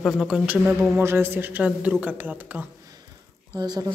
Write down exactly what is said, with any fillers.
Na pewno kończymy, bo może jest jeszcze druga klatka. Ale zaraz